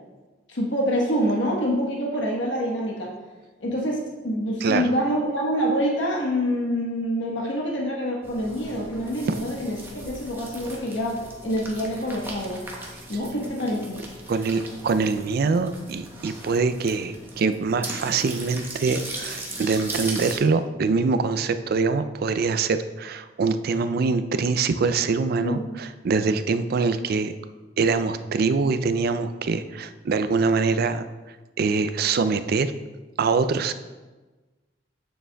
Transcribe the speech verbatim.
Supo, presumo, ¿no? Que un poquito por ahí va la dinámica. Entonces, pues, si Claro. damos, damos la vuelta, mmm, me imagino que tendrá que ver con el miedo, finalmente, ¿no? Del estrés, ese lugar seguro que ya, en el que ya me he colocado, ¿no? ¿Qué te parece? Con el, con el miedo y, y puede que, que más fácilmente de entenderlo, el mismo concepto, digamos, podría ser un tema muy intrínseco al ser humano desde el tiempo en el que éramos tribu y teníamos que de alguna manera eh, someter a otros